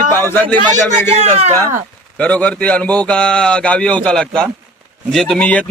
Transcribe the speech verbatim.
पावसातली मजा वेगळीच असता. खरोखर ते अनुभव का गावी येऊचा लागता. जे तुम्ही येत